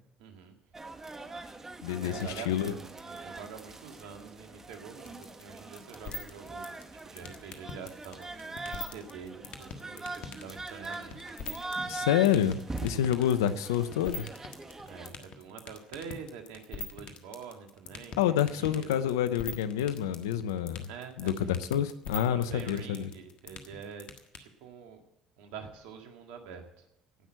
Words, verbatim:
Uhum. Desse estilo. Joga muitos anos e me pegou muito. Eu jogo de R P G de ação, T D. Sério? E você jogou os Dark Souls todos? É, do um até o três, aí tem aquele Bloodborne também. Ah, o Dark Souls, no caso, o Elden Ring é a mesma, mesma é, do que o Dark Souls? Ah, não sabia, não sabia. Ele é tipo um Dark Souls de mundo aberto.